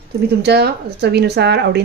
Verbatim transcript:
तुम्ही तुमच्या चवीनुसार आवडी